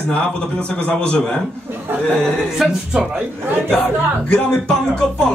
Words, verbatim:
Bo dopiero co go założyłem. Przedwczoraj. Tak, gramy Panko Polo.